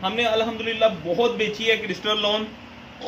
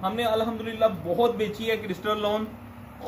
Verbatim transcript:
हमने अल्हम्दुलिल्लाह बहुत बेची है क्रिस्टल लॉन